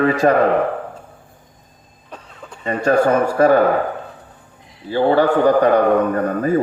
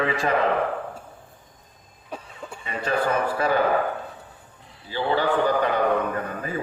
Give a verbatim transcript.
विचाराला, यांच्या संस्काराला एवढा सुद्धा तडा जाऊन देणार नाही.